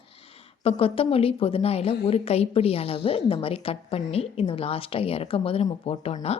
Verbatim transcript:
இப்போ கொத்தமல்லி புதினா இலை ஒரு கைப்பிடி அளவு இந்த மாதிரி கட் பண்ணி இந்த லாஸ்ட்டாக இறக்கும் போது நம்ம போட்டோன்னா